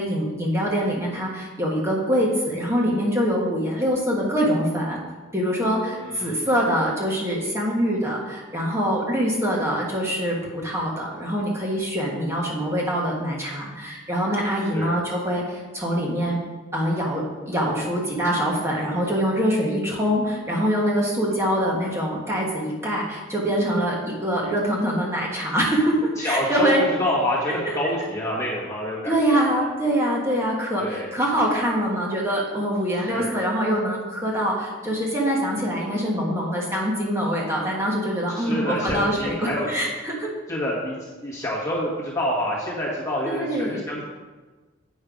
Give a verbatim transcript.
饮饮料店里面它有一个柜子，然后里面就有五颜六色的各种粉，比如说紫色的就是香芋的，然后绿色的就是葡萄的，然后你可以选你要什么味道的奶茶，然后那阿姨呢就会从里面呃舀舀出几大勺粉，然后就用热水一冲，然后用那个塑胶的那种盖子一盖，就变成了一个热腾腾的奶茶，小时候就会不知道啊，觉得很高级啊，那种啊，那种感对觉。呀，对呀，对呀，可对。可好看了呢，觉得呃五颜六色，是。然后又能喝到，就是现在想起来应该是浓浓的香精的味道，但当时就觉得，嗯，是的，我喝到水果。香精，还有是的，你你小时候不知道啊，现在知道就是全是对。香精。